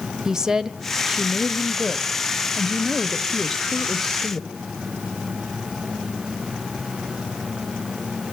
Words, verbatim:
He said she made him good, and you know that he is true as steel.